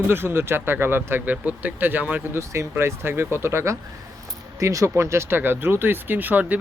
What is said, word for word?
সুন্দর সুন্দর চারটা কালার থাকবে। প্রত্যেকটা জামার কিন্তু সেম প্রাইস থাকবে কত টাকা? তিনশো পঞ্চাশ টাকা। দ্রুত স্ক্রিনশট দিবেন।